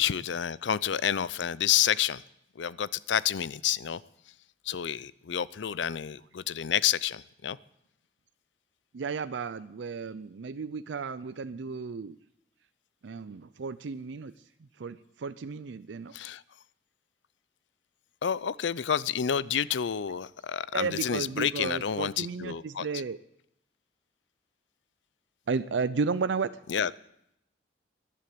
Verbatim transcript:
should uh, come to the end of uh, this section. We have got to thirty minutes, you know. So we, we upload and uh, go to the next section, you know. Yeah, yeah, but well, maybe we can we can do um, fourteen minutes, for forty minutes, you know. Oh, okay, because, you know, due to uh, Yeah, um, yeah, the thing is because breaking, I because don't want forty it to minutes is cut. the I uh, you don't wanna what? Yeah,